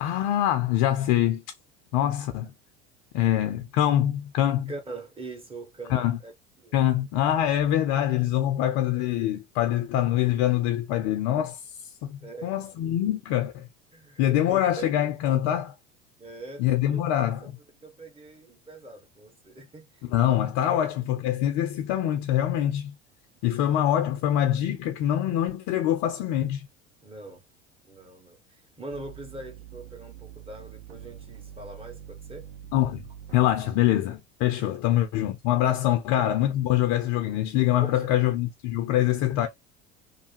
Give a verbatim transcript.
Ah, já sei. Nossa, é, cão, cã, Khan, isso, o Khan. cã, É, cã. Ah, é verdade. Eles honram o pai quando ele, o pai dele tá nu e ele vê a nudez do pai dele. Nossa, é, nossa, nunca. Ia demorar a chegar em cã, tá? é, Ia tudo bem. demorar. Dessa vez eu peguei pesado com você. Não, mas tá ótimo, porque assim exercita muito, realmente. E foi uma ótima, foi uma dica que não, não entregou facilmente. Não, não, não. Mano, eu vou precisar ir aqui que eu vou pegar um pouco d'água. Depois a gente se fala mais, pode ser? Não, relaxa, beleza. Fechou, tamo junto. Um abração, cara. Muito bom jogar esse joguinho. A gente liga mais pra ficar jogando esse jogo pra exercitar.